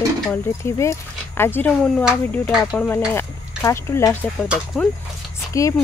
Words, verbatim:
गोटे भल थे। आज मो नुआ वीडियोटा आपण मैंने फास्ट टू लास्ट जाकर देखुन स्किप